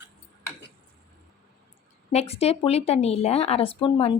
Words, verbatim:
next புளி தண்ணியில் அரை ஸ்பூன் மஞ்சள்